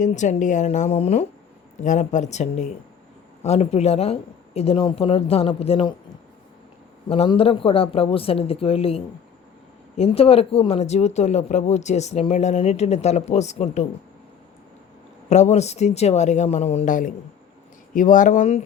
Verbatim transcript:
స్థుతించండి, ఆయన నామమును ఘనపరచండి. అవును ప్రియులారా, ఈ దినం పునరుద్ధానపు దినం. మనందరం కూడా ప్రభు సన్నిధికి వెళ్ళి ఇంతవరకు మన జీవితంలో ప్రభువు చేసిన మేళ్ళనన్నిటిని తలపోసుకుంటూ ప్రభువును స్తుతించేవారిగా మనం ఉండాలి. ఈ వారం